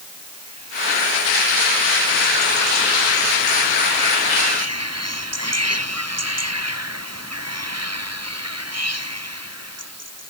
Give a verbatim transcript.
(no speech)